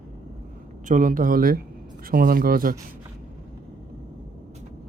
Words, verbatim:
চলুন তাহলে সমাধান করা যাক।